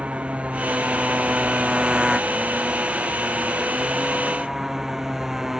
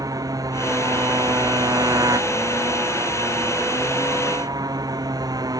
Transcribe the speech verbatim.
(no speech)